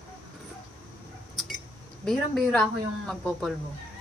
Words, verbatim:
Bihirang-bihira ako yung magpopolvo.